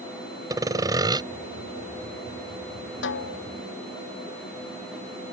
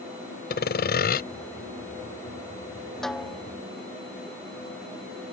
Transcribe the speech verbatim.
(no speech)